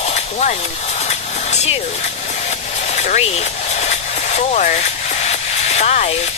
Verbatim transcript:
One, two, three, four, five,